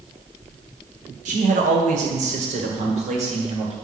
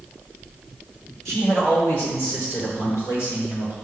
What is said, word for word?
She had always insisted upon placing him upon